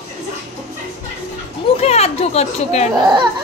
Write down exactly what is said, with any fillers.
মুখে হাত ঢোকাচ্ছ কেন?